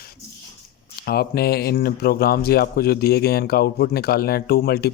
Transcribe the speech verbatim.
आपने इन प्रोग्राम्स ये आपको जो दिए गए हैं इनका आउटपुट निकालना है। To multi